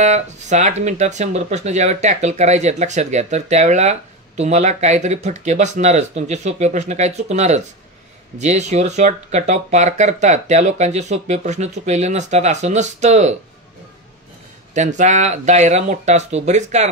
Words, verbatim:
साठ मिनिटात शंभर प्रश्न ज्यावेळेला टॅकल करायचे आहेत लक्षात घ्या, तर त्यावेळेला तुम्हाला काहीतरी फटके बसणारच, तुमचे सोपे प्रश्न काही चुकणारच. जे शुअर शॉट कट ऑफ पार करतात त्या लोकांचे सोपे प्रश्न चुकलेले नसतात असं नसतं, त्यांचा दायरा मोठा असतो. बरीच कारण